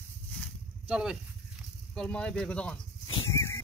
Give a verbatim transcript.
चल भाई कल मैं बेको दोकान